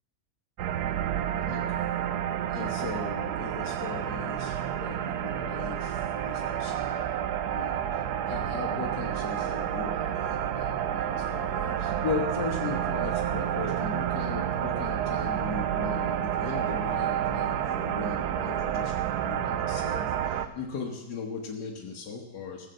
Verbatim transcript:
And so, uh, as far as life is concerned, uh, how what kind of sense do you have as far as? Well, first and foremost, what question? What kind of what kind of time do you really available do you have uh, for running a life or just running your life itself? Because you know what you're mentioning so far is